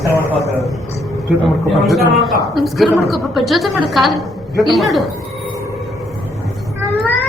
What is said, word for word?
ನಮಸ್ಕಾರ ಮಾಡ್ಕೋ ಪಾಪ, ಜೊತೆ ಮಾಡು ಕಾಲು ಇಲ್ಲಿ ನೋಡು.